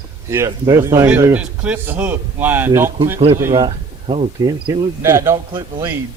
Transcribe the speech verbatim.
Yeah. Best thing to do. Just clip the hook line. Don't clip, clip it right. Oh, can't, can't look. Nah, don't clip the lead.